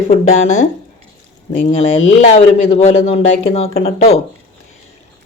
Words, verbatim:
ഫുഡാണ്. നിങ്ങളെല്ലാവരും ഇതുപോലെ ഒന്ന് ഉണ്ടാക്കി നോക്കണം കേട്ടോ.